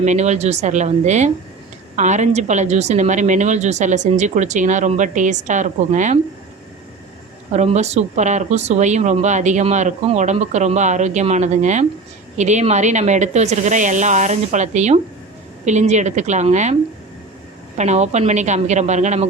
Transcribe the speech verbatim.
Manual ஜூஸரில் வந்து orange பழ juice இந்த மாதிரி மெனுவல் ஜூஸரில் செஞ்சு குடிச்சிங்கன்னா ரொம்ப டேஸ்ட்டாக இருக்குங்க. ரொம்ப சூப்பராக இருக்கும். சுவையும் ரொம்ப அதிகமாக இருக்கும். உடம்புக்கு ரொம்ப ஆரோக்கியமானதுங்க. இதே மாதிரி நம்ம எடுத்து வச்சுருக்கிற எல்லா ஆரஞ்சு பழத்தையும் பிழிஞ்சு எடுத்துக்கலாங்க. இப்போ நான் ஓப்பன் பண்ணி காமிக்கிறேன் பாருங்கள். நமக்கு